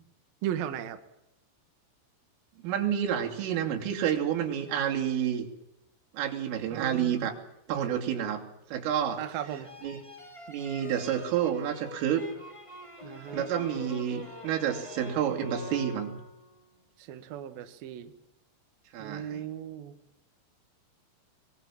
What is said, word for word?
อยู่แถวไหนครับมันมีหลายที่นะเหมือนพี่เคยรู้ว่ามันมีอารีอารีหมายถึงอารีแบบพหลโยธินนะครับแล้วก็ครับผมมีมีเดอะเซอร์เคิลราชพฤกษ์แล้วก็มีน่าจะเซ็นทรัลเอมบาสซีมั้งเซ็นทรัลเอมบาสซีใช่